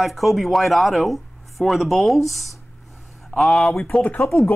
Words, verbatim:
Kobe White auto for the Bulls. Uh, we pulled a couple gold